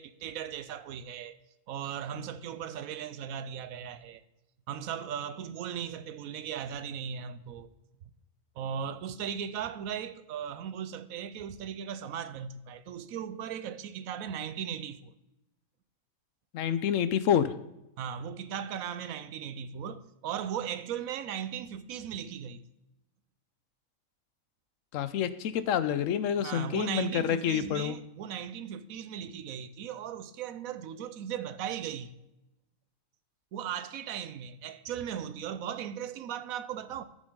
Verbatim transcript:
Dictator जैसा कोई है और हम सबके ऊपर सर्वेलेंस लगा दिया गया है, हम सब आ, कुछ बोल नहीं सकते, बोलने की आज़ादी नहीं है हमको, और उस तरीके का पूरा एक आ, हम बोल सकते हैं कि उस तरीके का समाज बन चुका है। तो उसके ऊपर एक अच्छी किताब है nineteen eighty four. Nineteen eighty four? हाँ, वो किताब का नाम है नाइनटीन एटी फोर और वो एक्चुअल में नाइनटीन फिफ्टीज़ में लिखी गई थी। काफी अच्छी किताब लग रही है मेरे को, सुन के ही मन कर रहा है कि ये पढूं। वो नाइनटीन फिफ्टीज़ में लिखी गई थी और उसके अंदर जो जो चीजें बताई गई वो आज के टाइम में एक्चुअल में होती है। और बहुत इंटरेस्टिंग बात मैं आपको बताऊं,